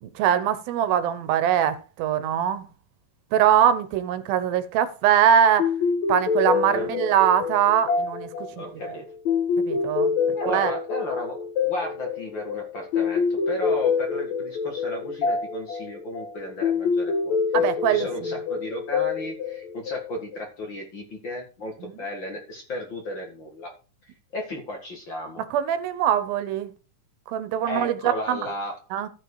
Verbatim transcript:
Cioè, al massimo vado a un baretto, no? Però mi tengo in casa del caffè, pane con la marmellata e non esco Ho cinque capito. minuti, capito? Per E allora, e quello. allora gu- guardati per un appartamento, però per il per il discorso della cucina ti consiglio comunque di andare a mangiare fuori. Vabbè, Ci quello sono un sì. sacco di locali, un sacco di trattorie tipiche, molto Mm. belle, ne- sperdute nel nulla. E fin qua ci Ma siamo. come mi muovo lì? Com- Devo noleggiare Eccola una là. macchina?